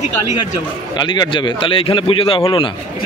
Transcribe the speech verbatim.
কালীঘাট যাবো। কালীঘাট যাবে, তাহলে এখানে পুজো দেওয়া হলো না?